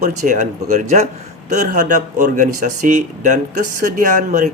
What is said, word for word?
kepercayaan pekerja terhadap organisasi dan kesediaan mereka